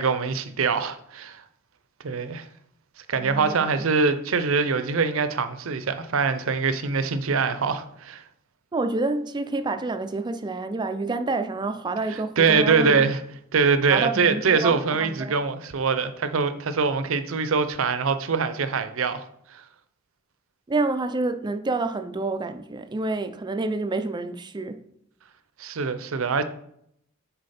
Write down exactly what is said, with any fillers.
跟我们一起钓。对，感觉好像还是确实有机会应该尝试一下，发展成一个新的兴趣爱好。那我觉得其实可以把这两个结合起来啊，你把鱼竿带上，然后划到一个湖中，对然后你对对对对对，这也划到湖中，这也是我朋友一然后直跟我说的，他跟我他说我们可以租一艘船，然后出海去海钓。那样的话是能钓到很多，我感觉，因为可能那边就没什么人去。是的，是的，而